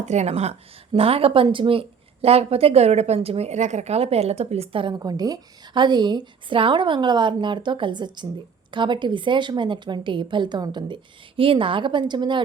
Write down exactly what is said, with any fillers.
శ్రీమాత్రే నమః. నాగపంచమి లేకపోతే గరుడ పంచమి రకరకాల పేర్లతో పిలుస్తారనుకోండి. అది శ్రావణ మంగళవారం నాడుతో కలిసి వచ్చింది కాబట్టి విశేషమైనటువంటి ఫలితం ఉంటుంది. ఈ నాగపంచమి నాడు